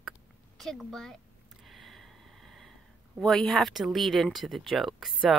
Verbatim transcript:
Chick butt. Well, you have to lead into the joke, so